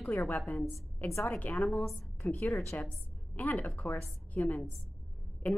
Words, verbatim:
nuclear weapons, exotic animals, computer chips, and, of course, humans.